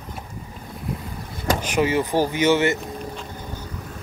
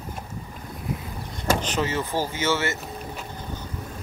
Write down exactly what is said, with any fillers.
I'll show you a full view of it.